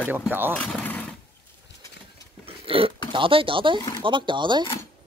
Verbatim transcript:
Đi bắt chó. Chó thế, chó thế, có bắt chó thế.